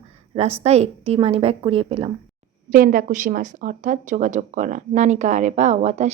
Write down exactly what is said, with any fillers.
রাস্তায় একটি মানিব্যাগ কুড়িয়ে পেলাম। রেন রাকুশিমাস অর্থাৎ যোগাযোগ করা। নানিকা আরেবা ওয়াতাশি